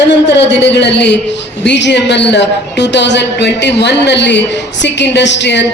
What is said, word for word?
ನಂತರ ದಿನಗಳಲ್ಲಿ B G M L two thousand twenty one ನಲ್ಲಿ ಸಿಕ್ ಇಂಡಸ್ಟ್ರಿ ಅಂತ